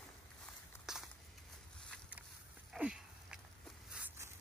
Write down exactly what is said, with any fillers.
(no speech)